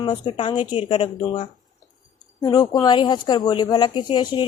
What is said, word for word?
मैं उसकी टांगें चीर कर रख दूंगा। रूप कुमारी हंसकर बोली, भला किसी अश्लील